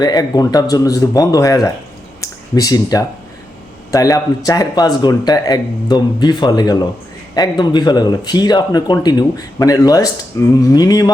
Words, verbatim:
এক ঘন্টার জন্য যদি বন্ধ হয়ে যায় মেশিনটা, তাহলে আপনি চার পাঁচ ঘন্টা একদম বিফলে গেল, একদম বিফলে গেল। ফির আপনার কন্টিনিউ মানে লয়েস্ট মিনিমাম